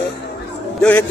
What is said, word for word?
Deu